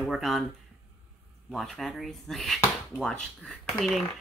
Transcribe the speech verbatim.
I work on watch batteries, like watch cleaning.